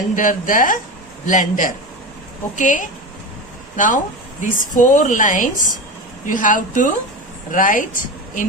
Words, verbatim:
under the blender. Okay, now these four lines you have to write in